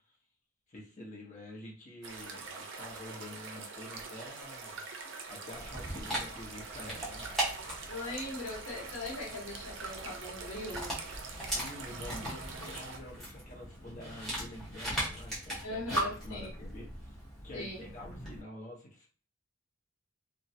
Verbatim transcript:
sei se você lembra, a gente tava rodando uma toda até, até achar que tinha que vir pra Eu lembro, você, você lembra que a gente tinha colocado um brilho? Sim, o nome com aquelas modernas dentro dela, sim. Que aí pegava o sinal, nossa, que